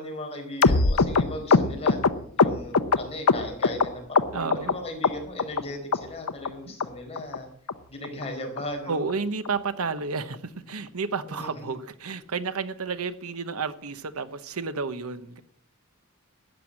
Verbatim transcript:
yung mga kaibigan mo kasi iba gusto nila yung ano eh, kain-kain na ng popcorn. Oo. Yung mga kaibigan mo, energetic sila. Talagang gusto nila ginagaya-bahan. Oo, eh, hindi papatalo yan. Hindi Mm. papakabog. Kanya-kanya talaga yung pili ng artista tapos sila daw yun.